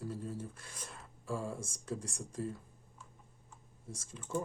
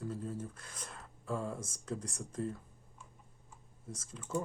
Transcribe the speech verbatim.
мільйонів, а з п'ятдесяти з кількох